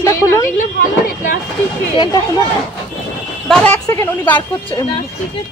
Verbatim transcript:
এগুলো ভালো রে প্লাস্টিকের। দাদা এক সেকেন্ড উনি বার করছে।